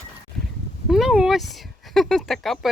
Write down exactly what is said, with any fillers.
Ну ось, така